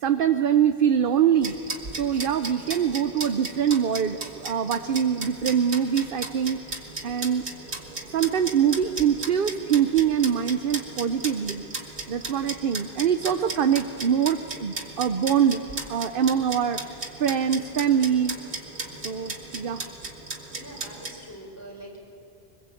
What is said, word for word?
sometimes when we feel lonely, so yeah, we can go to a different world, uh, watching different movies, I think. And sometimes movie influence thinking and mindset positively. That's what I think. And it's also connect more uh, bond uh, among our friends, family. So yeah.